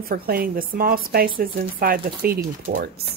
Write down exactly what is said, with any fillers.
for cleaning the small spaces inside the feeding ports.